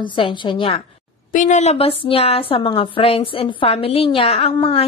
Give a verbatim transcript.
konsensya niya. Pinalabas niya sa mga friends and family niya ang mga